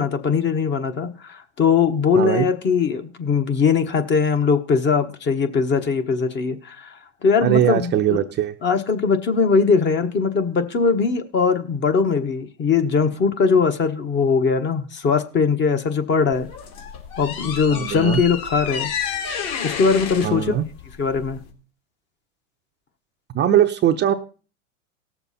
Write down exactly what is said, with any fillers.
था, पनीर-वनीर बना था, तो बोल हाँ रहे हैं भाई। यार कि उम, ये नहीं खाते हैं हम लोग पिज़्ज़ा चाहिए पिज़्ज़ा चाहिए पिज़्ज़ा चाहिए। तो यार अरे आजकल के मतलब बच्चे। अ, आजकल के बच्चों में वही देख रहे हैं यार कि मतलब बच्चों में भी और बड़ों में भी ये जंक फूड का जो असर वो हो गया है ना, स्वास्थ्य पे इनके असर जो पड़ रहा है और जो हाँ जम के ये लोग खा रहे हैं, इसके बारे में कभी हाँ सोचे हो हाँ। ये चीज़ के बारे में? हाँ, मतलब सोचा